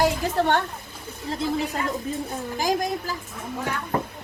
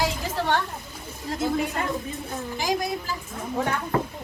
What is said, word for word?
Ay, gusto mo? Ilagay mo na sa loob yun. Kaya ba yung plastic? Wala akong